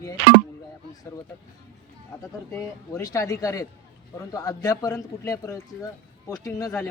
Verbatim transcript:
आपण सर्व तर आता तर ते वरिष्ठ अधिकारी आहेत, परंतु अद्यापर्यंत कुठल्याही प्रकारचं पोस्टिंग न झाले